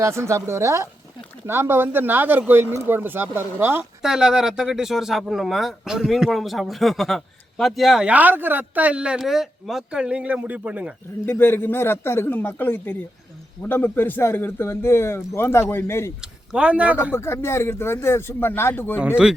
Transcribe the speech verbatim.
ரசம் சாப்பிடுவாரு. நாம் வந்து நாகர்கோவில் மீன் குழம்பு சாப்பிட இருக்கிறோம். ரத்தம் இல்லாத ரத்த கட்டி சோறு சாப்பிடணுமா, அவர் மீன் குழம்பு சாப்பிடணுமா? பாத்தியா, யாருக்கு ரத்தம் இல்லைன்னு மக்கள் நீங்களே முடிவு பண்ணுங்க. ரெண்டு பேருக்குமே ரத்தம் இருக்குன்னு மக்களுக்கு தெரியும். உடம்பு பெருசாக இருக்கிறது வந்து போந்தா கோயில் மாரி, போந்தா உடம்பு கம்மியாக இருக்கிறது வந்து சும்மா நாட்டு கோயில்.